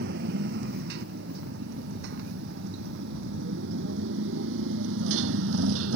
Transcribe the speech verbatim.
(no speech)